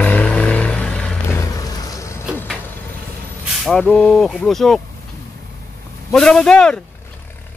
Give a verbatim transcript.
Aduh, keblusuk. Mundur, mundur.